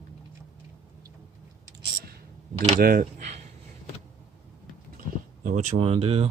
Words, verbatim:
Do that. Is that what you want to do?